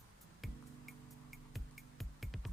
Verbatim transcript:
(no speech)